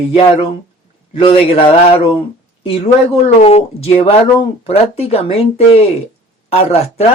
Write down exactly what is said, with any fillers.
humillaron, lo degradaron y luego lo llevaron prácticamente arrastrado